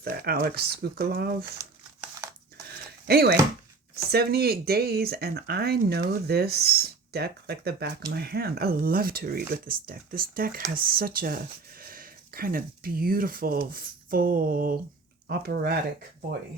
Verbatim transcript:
the Alex Ukalov. Anyway, seventy-eight days, and I know this deck like the back of my hand. I love to read with this deck. This deck has such a kind of beautiful, full, operatic voice.